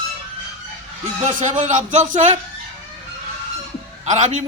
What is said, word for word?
ইকবাল সাহেব হলেন আফজাল সাহেব, আর আমি